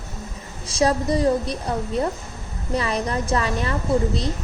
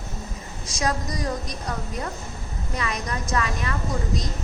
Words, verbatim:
शब्द योगी अव्यय में आएगा जान्या पूर्वी